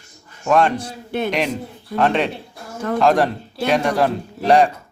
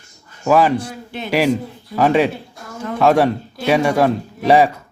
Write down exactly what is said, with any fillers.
one, ten, hundred, thousand, ten thousand, lakh.